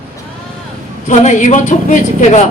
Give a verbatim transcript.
저는 이번 촛불 집회가